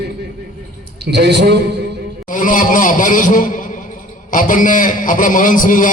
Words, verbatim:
જઈશું એનો આપનો આભારી છું. આપણને આપણા મહંત શ્રી